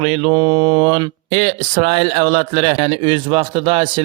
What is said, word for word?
E İsrail evlatları, yani öz vaqtida